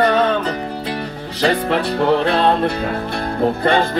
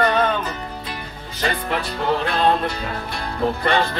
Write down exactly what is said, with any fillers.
Że spać poranka, bo każdy